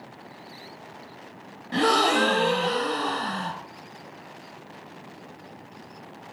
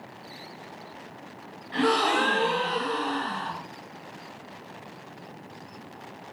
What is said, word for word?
(no speech)